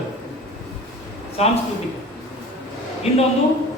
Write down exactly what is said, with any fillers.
ಸಾಂಸ್ಕೃತಿಕ. ಇನ್ನೊಂದು